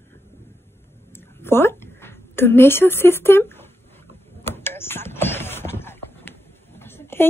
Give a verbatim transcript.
What? Donation system? Hey.